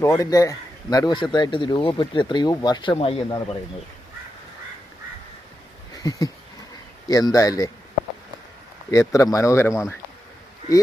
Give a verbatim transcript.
റോഡിൻ്റെ നടുവശത്തായിട്ട് ഇത് രൂപപ്പെട്ടിട്ട് എത്രയോ വർഷമായി എന്നാണ് പറയുന്നത്. എന്താ അല്ലേ, എത്ര മനോഹരമാണ്.